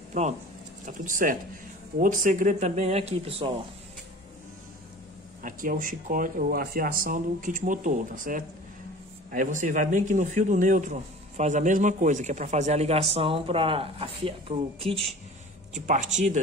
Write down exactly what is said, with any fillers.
Pronto, tá tudo certo. O outro segredo também é aqui, pessoal. Aqui é o chicote, a fiação do kit motor, tá certo? Aí você vai bem aqui no fio do neutro, faz a mesma coisa, que é para fazer a ligação para o kit de partida